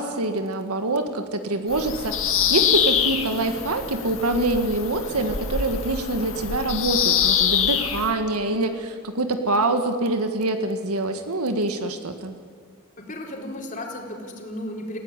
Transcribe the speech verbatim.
или наоборот как-то тревожиться. Есть ли какие-то лайфхаки по управлению эмоциями, которые вот лично для тебя работают? Может быть, дыхание или какую-то паузу перед ответом сделать, ну или еще что-то? Во-первых, я думаю, стараться, допустим, ну, не переключаться